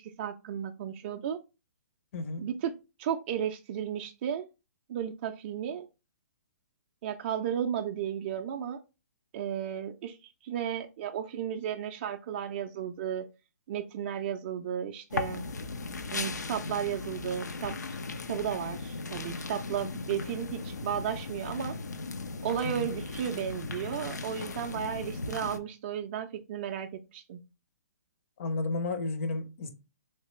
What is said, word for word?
ilişkisi hakkında konuşuyordu. Hı hı. Bir tık çok eleştirilmişti Lolita filmi. Ya kaldırılmadı diye biliyorum ama e, üstüne ya o film üzerine şarkılar yazıldı, metinler yazıldı, işte e, kitaplar yazıldı. Kitap kitabı da var tabii. Kitapla ve film hiç bağdaşmıyor ama olay örgüsü benziyor. O yüzden bayağı eleştiri almıştı. O yüzden fikrini merak etmiştim. Anladım ama üzgünüm. İz-